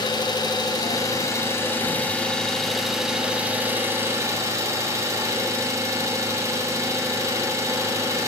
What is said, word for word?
(no speech)